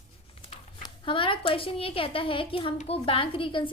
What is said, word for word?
हमारा क्वेश्चन ये कहता है कि हमको बैंक रिकंसिलिएशन